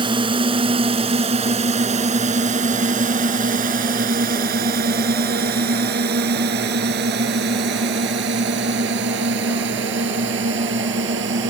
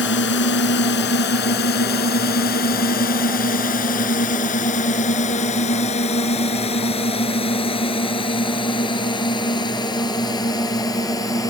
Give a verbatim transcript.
(no speech)